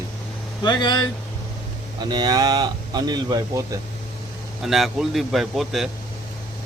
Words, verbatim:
અને આ અનિલભાઈ પોતે અને આ કુલદીપભાઈ પોતે